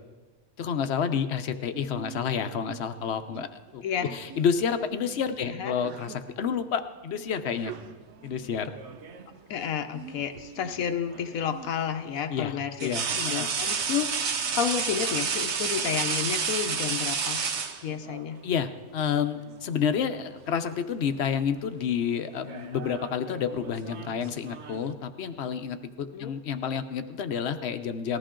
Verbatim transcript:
Itu kalau nggak salah di RCTI kalau nggak salah ya, kalau nggak salah kalau aku nggak Iya. eh, Indosiar apa Indosiar deh Heeh. kalau Kerasakti, aduh lupa, Indosiar kayaknya, Indosiar. Heeh, oke, stasiun TV lokal lah ya Iya kalau nggak iya. RCTI ya. Itu kamu masih inget nggak sih itu ditayanginnya tuh jam berapa biasanya? Iya, mmm, sebenarnya Kerasakti itu ditayangin tuh di, eee, beberapa kali tuh ada perubahan jam tayang seingatku, tapi yang paling inget ikut yang yang paling aku inget itu adalah kayak jam-jam